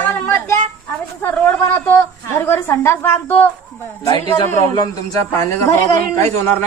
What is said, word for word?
मत द्या, आम्ही तुमचा रोड बनवतो, घरी घरी संडास बांधतो. लाईटीचा प्रॉब्लेम, तुमचा पाण्याचा प्रॉब्लेम काहीच होणार नाही.